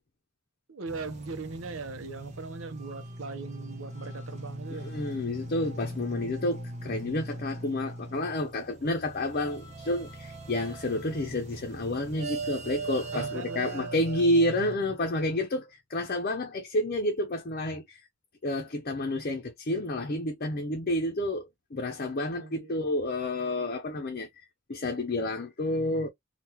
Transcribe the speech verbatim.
Oh ya, gear ininya ya, yang apa namanya buat flying, buat mereka terbang itu. Hmm, itu tuh pas momen itu tuh keren juga kata aku, makanya oh, kata bener kata abang itu yang seru tuh di season, season awalnya gitu, apalagi kalau pas ah, mereka pakai gear, uh, pas pakai gear tuh kerasa banget actionnya gitu, pas ngelahin uh, kita manusia yang kecil ngalahin titan yang gede itu tuh berasa banget gitu, uh, apa namanya bisa dibilang tuh